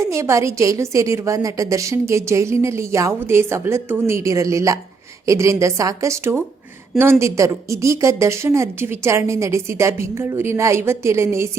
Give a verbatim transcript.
ಎರಡನೇ ಬಾರಿ ಜೈಲು ಸೇರಿರುವ ನಟ ದರ್ಶನ್ಗೆ ಜೈಲಿನಲ್ಲಿ ಯಾವುದೇ ಸವಲತ್ತು ನೀಡಿರಲಿಲ್ಲ. ಇದರಿಂದ ಸಾಕಷ್ಟು ನೊಂದಿದ್ದರು. ಇದೀಗ ದರ್ಶನ್ ಅರ್ಜಿ ವಿಚಾರಣೆ ನಡೆಸಿದ ಬೆಂಗಳೂರಿನ ಐವತ್ತೇಳನೇ